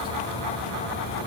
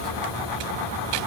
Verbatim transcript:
(no speech)